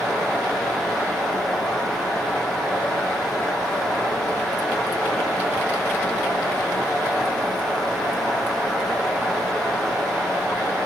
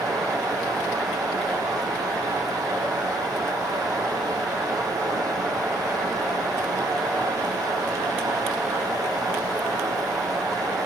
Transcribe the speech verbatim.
(no speech)